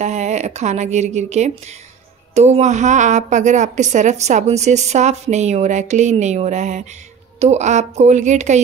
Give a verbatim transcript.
लगता है खाना गिर गिर के। तो वहाँ आप अगर आपके सर्फ़ साबुन से साफ़ नहीं हो रहा है, क्लीन नहीं हो रहा है, तो आप कोलगेट का